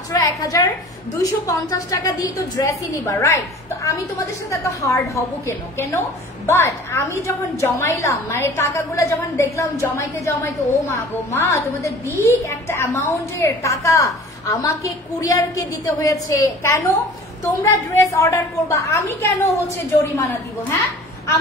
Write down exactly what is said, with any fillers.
এক হাজার দুইশো পঞ্চাশ টাকা দিয়ে তো ড্রেসই নিবা, রাইট? তো আমি তোমাদের সাথে এত হার্ড হব কেন কেন বাট আমি যখন জমাইলাম, মানে টাকাগুলো যখন দেখলাম জমাইতে জমাইতে, ও মা গো মা, তোমাদের বিগ একটা অ্যামাউন্টের টাকা আমাকে কুরিয়ারকে দিতে হয়েছে। কেন? তোমরা ড্রেস অর্ডার করবা, আমি কেন হচ্ছে জরিমানা দিব? হ্যাঁ,